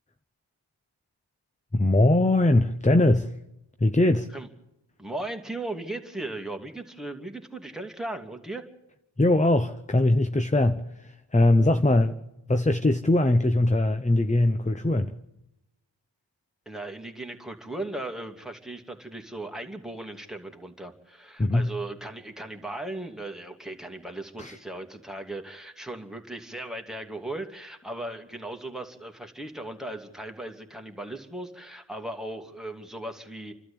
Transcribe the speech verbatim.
Moin, Dennis. Wie geht's? Ähm, Moin Timo, wie geht's dir? Ja, mir geht's, äh, mir geht's gut, ich kann nicht klagen. Und dir? Jo, auch. Kann mich nicht beschweren. Ähm, sag mal, was verstehst du eigentlich unter indigenen Kulturen? In der indigene Kulturen, da äh, verstehe ich natürlich so eingeborenen Stämme drunter. Mhm. Also Kanni Kannibalen, äh, okay, Kannibalismus ist ja heutzutage schon wirklich sehr weit hergeholt, aber genau sowas äh, verstehe ich darunter. Also teilweise Kannibalismus, aber auch ähm, sowas wie